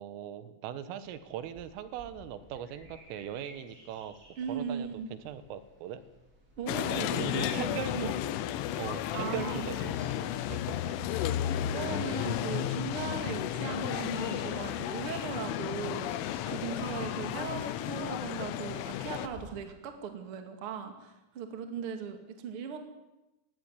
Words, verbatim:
어, 나는 사실 거리는 상관은 없다고 생각해. 여행이니까 꼭 걸어 다녀도 음, 괜찮을 것 같거든? 오, 그러니까 일, 판별도, 어, 판별도 됐어. 그러면은 그 중간에 있었던 그런 우에노라고 근처에 그 타가사키 타가도 아키하바라도 되게 가깝거든 우에노가. 그래서 그런데도 좀 일본